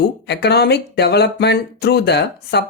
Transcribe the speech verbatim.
economic development through the supply